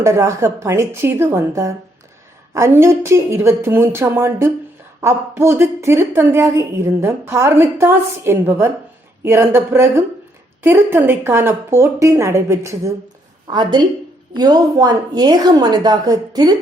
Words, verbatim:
பணி செய்து வந்தார். அஞ்சூற்றி இருபத்தி மூன்றாம் ஆண்டு அப்போது திருத்தந்தையாக இருந்த ஹார்மித்தாஸ் என்பவர் இறந்த பிறகு திருத்தந்தைக்கான போட்டி நடைபெற்றது. அதில் யோவான் ஏக மனதாக திரு